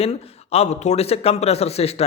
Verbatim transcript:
अब थोड़े से कम प्रेशर से स्ट्राइक